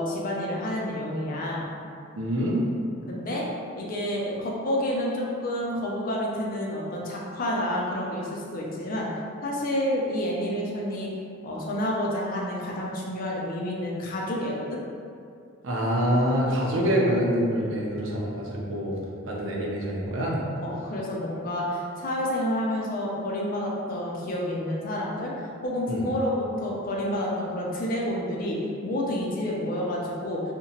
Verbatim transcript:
집안일을 하는 내용이야. 근데 이게 겉보기에는 조금 거부감이 드는 어떤 작화나 그런 게 있을 수도 있지만 사실 이 애니메이션이 어, 전하고자 하는 가장 중요한 의미는 가족이거든. 아, 가족에 관한 걸 메인으로 잡아가지고 만든 애니메이션인 거야? 어, 그래서 뭔가 사회생활하면서 버림받았던 기억이 있는 사람들, 혹은 음. 부모로부터 버림받았던 그런 드래곤들이 모두 이 집에 모여가지고